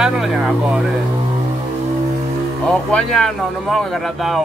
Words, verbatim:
Ano yang aku ada? Oh, kuahnya no, no mau kata tahu.